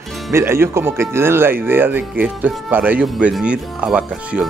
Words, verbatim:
Mira, ellos como que tienen la idea de que esto es para ellos venir a vacaciones.